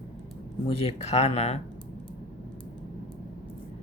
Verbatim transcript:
मुझे खाना